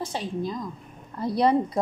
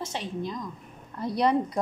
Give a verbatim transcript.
sa inyo. Ayan, guys.